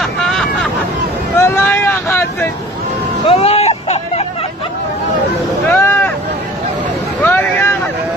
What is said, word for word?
Wala yan kasi. Wala yan.